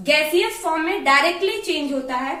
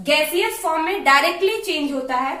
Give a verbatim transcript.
gaseous form में directly change होता है